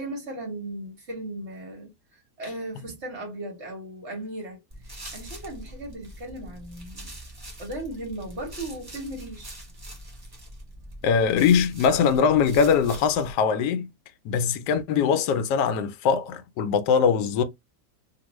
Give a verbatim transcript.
زي مثلا فيلم آه، آه، فستان أبيض أو أميرة. أنا شايفة إن الحاجات بتتكلم عن قضايا مهمة، وبرضه فيلم ريش. آه، ريش مثلا رغم الجدل اللي حصل حواليه، بس كان بيوصل رسالة عن الفقر والبطالة والظلم